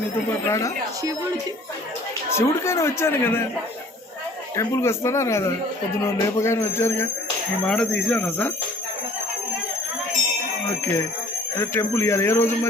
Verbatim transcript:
నీతో పాటు రాడా? శివుడికి శివుడికైనా వచ్చాను కదా, టెంపుల్కి వస్తానా రాదా? పొద్దున లేపగానే వచ్చానుగా, నీ మాట తీసానా సార్? ఓకే, అదే టెంపుల్ ఇవ్వాలి ఏ రోజు మరి?